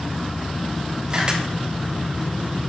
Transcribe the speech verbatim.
(no speech)